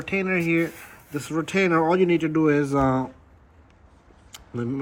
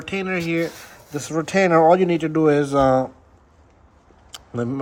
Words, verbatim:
Retainer here. This retainer, all you need to do is uh